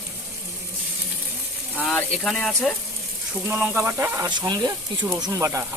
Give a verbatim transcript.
আর এখানে আছে শুকনো লঙ্কা বাটা আর সঙ্গে কিছু রসুন বাটা।